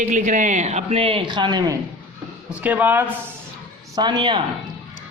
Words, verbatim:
एक लिख रहे हैं अपने खाने में। उसके बाद सानिया